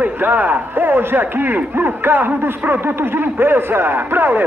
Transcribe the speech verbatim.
Hoje aqui no Carro dos Produtos de Limpeza, para